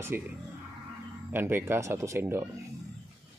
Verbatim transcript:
N P K satu sendok.